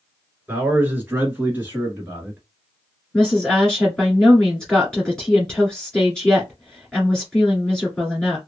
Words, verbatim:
Bowers is dreadfully disturbed about it. Missus Ashe had by no means got to the tea and toast stage yet, and was feeling miserable enough.